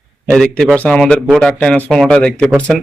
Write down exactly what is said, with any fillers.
এই দেখতে পাচ্ছেন আমাদের বোর্ড আর ট্রান্সফরমারটা দেখতে পাচ্ছেন